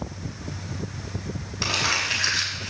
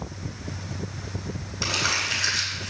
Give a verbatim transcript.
(no speech)